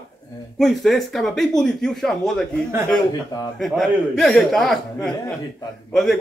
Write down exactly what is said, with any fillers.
É. Conhecer, ficava bem bonitinho, charmoso aqui. É, eu... Bem ajeitado. Bem ajeitado. Bem ajeitado. Fazer